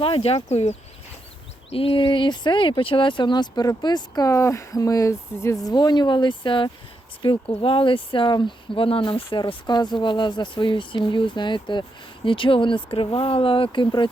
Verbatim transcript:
Дякую. І, і все, і почалася у нас переписка, ми зідзвонювалися, спілкувалися, вона нам все розказувала за свою сім'ю, знаєте, нічого не скривала, ким працювала.